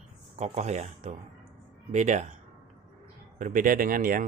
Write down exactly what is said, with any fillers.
kokoh ya, tuh beda, berbeda dengan yang